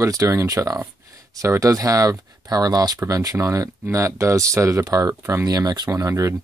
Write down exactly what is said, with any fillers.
what it's doing and shut off. So it does have power loss prevention on it, and that does set it apart from the M X one hundred